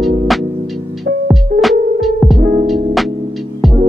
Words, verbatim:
(no speech)